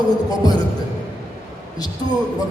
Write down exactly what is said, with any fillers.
ಒಂದು ಕೋಪ ಇರುತ್ತೆ. ಇಷ್ಟು